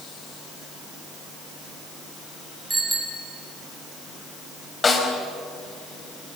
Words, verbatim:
(no speech)